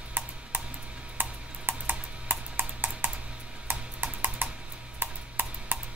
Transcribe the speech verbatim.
(no speech)